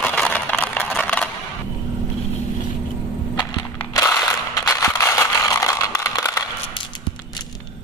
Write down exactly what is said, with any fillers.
(no speech)